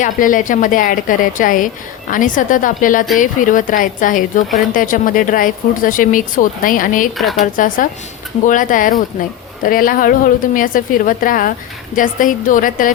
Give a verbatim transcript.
आपल्याला याच्यामध्ये ॲड करायचे आहे आणि सतत आपल्याला ते फिरवत राहायचं आहे जोपर्यंत याच्यामध्ये ड्रायफ्रूट्स असे मिक्स होत नाही आणि एक प्रकारचा असा गोळा तयार होत नाही. तर याला हळूहळू तुम्ही असं फिरवत राहा, जास्तही जोरात त्याला